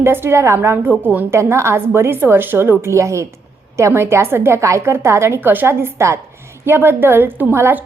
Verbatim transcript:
इंडस्ट्रीला रामराम ठोकून त्यांना आज बरीच वर्ष लोटली आहेत. त्यामुळे त्या सध्या काय करतात आणि कशा दिसतात याबद्दल तुम्हाला